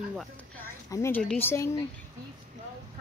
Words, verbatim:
What? I'm introducing